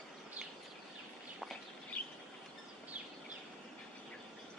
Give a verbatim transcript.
(no speech)